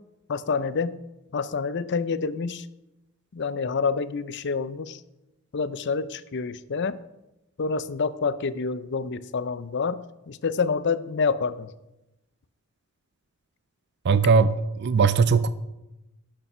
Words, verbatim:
hastanede. Hastanede terk edilmiş. Yani harabe gibi bir şey olmuş. Bu da dışarı çıkıyor işte. Sonrasında fark ediyor zombi falan var. İşte sen orada ne yapardın? Kanka başta çok